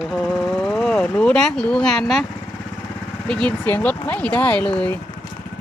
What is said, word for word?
โอ้โหรู้นะรู้งานนะได้ยินเสียงรถไม่ได้เลย